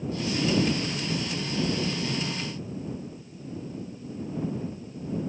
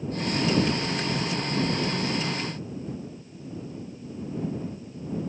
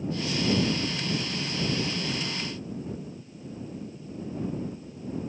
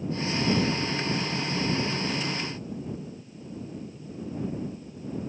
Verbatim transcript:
(no speech)